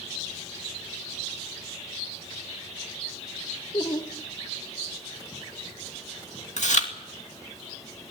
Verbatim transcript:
(no speech)